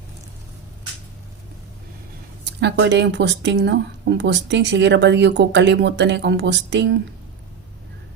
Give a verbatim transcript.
Ako da yung posting, no? Composting. Sige ra ba ko kalimutan ni composting.